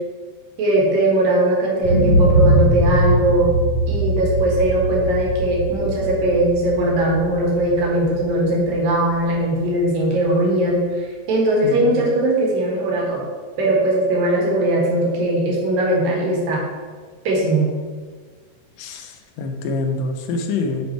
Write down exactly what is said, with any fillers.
que te demoraba una cantidad de tiempo aprobándote algo y después se dieron cuenta de que muchas E P S se guardaban como los medicamentos y no los entregaban a la gente y les decían que dormían. Entonces hay muchas cosas que sí han mejorado, pero pues el tema de la seguridad siento que es fundamental y está pésimo. Entiendo, sí, sí.